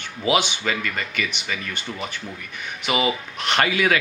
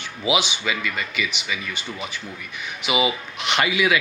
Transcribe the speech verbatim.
was when we were kids, when we used to watch movie. So highly recommend.